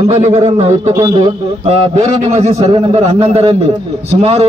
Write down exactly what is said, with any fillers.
ಬೆಂಬಲಿಗರನ್ನು ಇಟ್ಟುಕೊಂಡು ಬೇರೂರಿನ ಮಸೀದಿ survey number ಹನ್ನೊಂದರಲ್ಲಿ ಸುಮಾರು